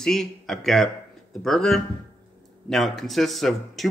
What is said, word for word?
See, I've got the burger. Now it consists of two